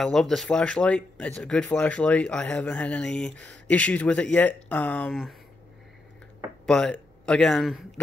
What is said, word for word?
I love this flashlight. It's a good flashlight. I haven't had any issues with it yet. Um, but again,